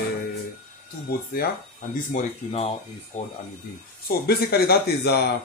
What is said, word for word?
uh, two boats there, and this molecule now is called anidine. So basically that is uh,